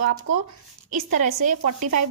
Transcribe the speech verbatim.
तो आपको इस तरह से पैंतालीस